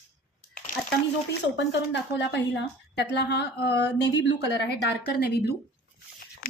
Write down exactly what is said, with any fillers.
आता मी जो piece open करून दाखवला पहिला त्यातला हा नेव्ही ब्लू कलर आहे, डार्कर नेव्ही ब्लू.